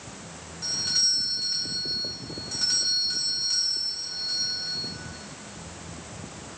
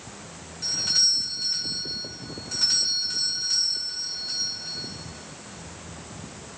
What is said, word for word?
(no speech)